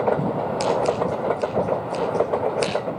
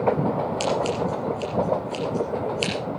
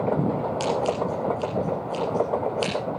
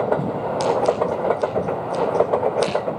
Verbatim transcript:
(no speech)